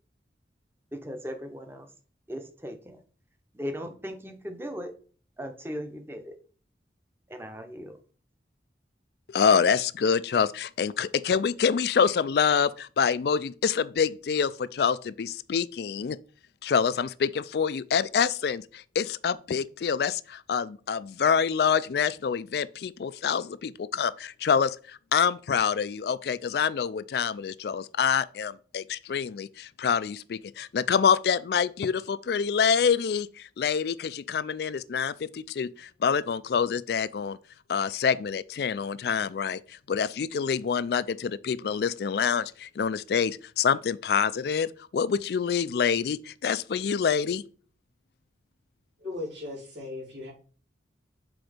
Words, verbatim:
because everyone else is taken. They don't think you could do it until you did it. And I'll yield. Oh, that's good, Charles. And can we can we show some love by emoji? It's a big deal for Charles to be speaking. Trellis, I'm speaking for you. At Essence, it's a big deal. That's a, a very large national event. People, thousands of people come. Trellis, I'm proud of you, okay, because I know what time it is, Trellis. I am extremely proud of you speaking. Now, come off that mic, beautiful, pretty lady. Lady, because you're coming in. It's nine fifty-two. But we're going to close this daggone uh, segment at ten on time, right? But if you can leave one nugget to the people in the listening lounge and on the stage, something positive, what would you leave, lady? That's for you, lady. I would just say if you have